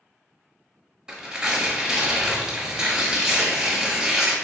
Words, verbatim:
(no speech)